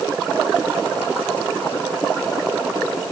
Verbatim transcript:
(no speech)